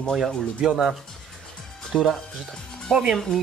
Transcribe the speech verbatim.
moja ulubiona, która, że tak powiem, mi